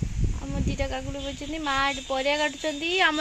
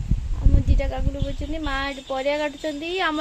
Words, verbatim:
आम दीटा काकुल बच्चे माँ परिया काटुंट आम